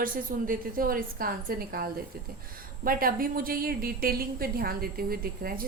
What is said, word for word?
से सुन देते थे और इसका आंसर निकाल देते थे। बट अभी मुझे ये डिटेलिंग पे ध्यान देते हुए दिख रहे हैं।